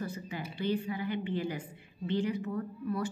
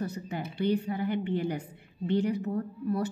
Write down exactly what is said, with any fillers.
हो सकता है, तो ये सारा है B L S. B L S बहुत मोस्ट